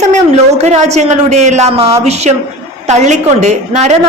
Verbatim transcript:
സമയം ലോകരാജ്യങ്ങളുടെ എല്ലാം ആവശ്യം തള്ളിക്കൊണ്ട് നര